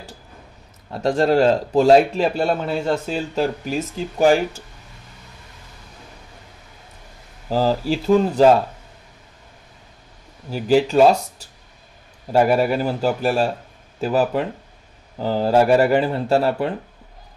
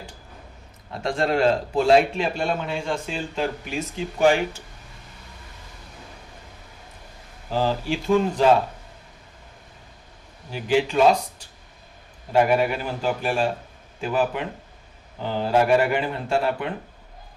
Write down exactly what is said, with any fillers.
आता जर पोलाइटली आपल्याला म्हणायचं असेल तर प्लीज कीप क्वाइट, इथून जा म्हणजे गेट लॉस्ट, रागारागाने म्हणतो आपल्याला तेव्हा आपण रागारागाने म्हणताना आपण